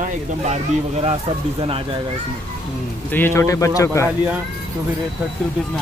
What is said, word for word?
एकदम बारबी वगैरह सब डिजाइन आ जाएगा इसमें। तो ये छोटे बच्चों का लिया तो फिर थर्टी रुपीज में